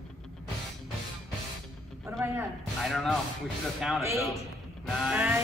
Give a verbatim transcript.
What do I have? I don't know. We should have counted. Eight. Though. Nine. Nine.